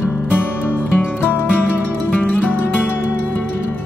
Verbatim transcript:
(no speech)